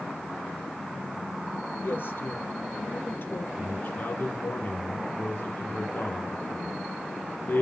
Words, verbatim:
Yes, dear. I can talk. Now this morning, Rosie took her phone.